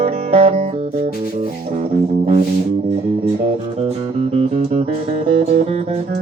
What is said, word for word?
(no speech)